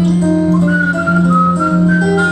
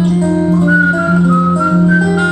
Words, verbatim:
(no speech)